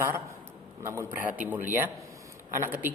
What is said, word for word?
besar, namun berhati mulia. Anak ketiga